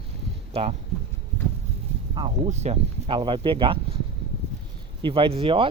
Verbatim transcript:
tá? A Rússia, ela vai pegar e vai dizer, olha,